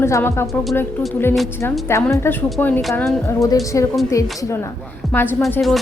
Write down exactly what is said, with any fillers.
জামা কাপড়গুলো একটু তুলে নিচ্ছিলাম, তেমন একটা শুকোয়নি কারণ রোদের সেরকম তেজ ছিল না, মাঝে মাঝে রোদ